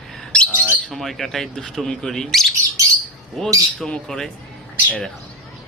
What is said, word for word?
সময় কাটাই, দুষ্টুমি করি, ও দুষ্টুমি করে। এই দেখো